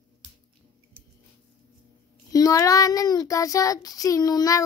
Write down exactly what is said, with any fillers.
No lo han en mi casa sin una